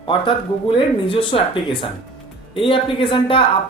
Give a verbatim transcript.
অর্থাৎ গুগলের নিজস্ব অ্যাপ্লিকেশান। এই অ্যাপ্লিকেশানটা